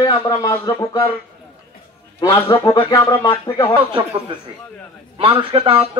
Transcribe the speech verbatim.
আমরা মাজরা পোকার মাজরা পোকাকে আমরা মাঠ থেকে উৎসব করতেছি, মানুষকে দাওয়াত